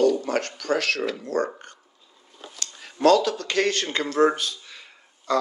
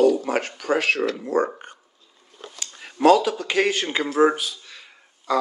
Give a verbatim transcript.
so much pressure and work. Multiplication converts